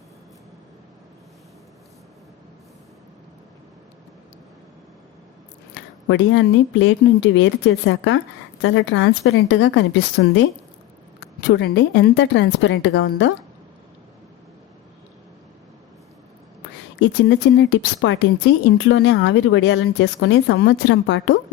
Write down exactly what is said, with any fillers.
వడియాన్ని plate నుండి వేరు చేశాక చాలా ట్రాన్స్పరెంట్గా కనిపిస్తుంది. చూడండి ఎంత ట్రాన్స్పరెంట్గా ఉందో. ఈ చిన్న చిన్న టిప్స్ పాటించి ఇంట్లోనే ఆవిరి వడియాలను చేసుకుని సంవత్సరం పాటు